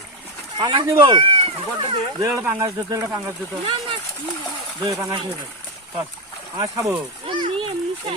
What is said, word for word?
পাঙ্গাস নিব দে পাঙ্গাস দে পাঙ্গাস দে তো দে পাঙ্গাস দে পাঙ্গাস খাবো